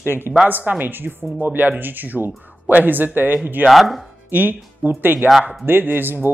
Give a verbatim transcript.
tem aqui basicamente de fundo imobiliário de tijolo o R Z T R de agro e o Tegar de desenvolvimento.